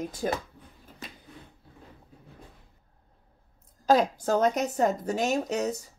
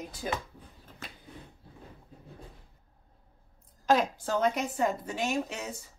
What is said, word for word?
too. Okay, so like I said, the name is